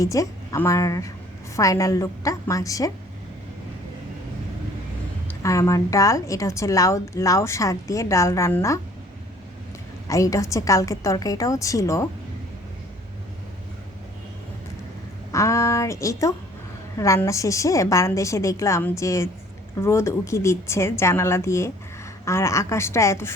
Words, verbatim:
এই যে আমার ফাইনাল লুকটা মাংসের। আর আমার ডাল, এটা হচ্ছে লাউ লাউ শাক দিয়ে ডাল রান্না। আর এটা হচ্ছে কালকের তরকারিটাও ছিল। আর এই তো রান্না শেষে বারান্দায় এসে দেখলাম যে রোদ উকি দিচ্ছে জানালা দিয়ে, আর আকাশটা এত